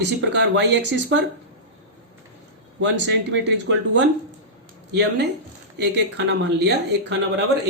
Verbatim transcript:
इसी प्रकार Y axis पर one centimetre equal to one, ये हमने एक एक खाना मान लिया, एक खाना बराबर